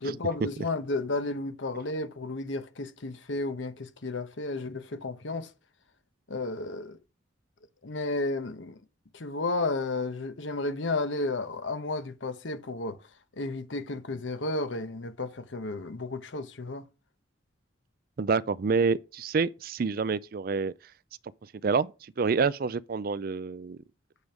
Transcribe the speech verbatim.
J'ai pas besoin de- d'aller lui parler pour lui dire qu'est-ce qu'il fait ou bien qu'est-ce qu'il a fait. Je lui fais confiance. Euh, mais tu vois, euh, je- j'aimerais bien aller à, à moi du passé pour euh, éviter quelques erreurs et ne pas faire euh, beaucoup de choses, tu vois. D'accord, mais tu sais, si jamais tu aurais cette opportunité-là, tu peux rien changer pendant le,